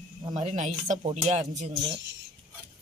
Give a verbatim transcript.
இந்த மாதிரி நைஸாக பொடியாக அரிஞ்சுங்க.